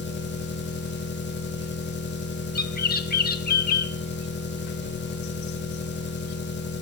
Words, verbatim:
(no speech)